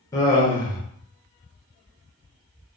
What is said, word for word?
Ah,